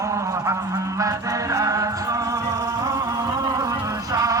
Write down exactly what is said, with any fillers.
মোহাম্মদ রাসূল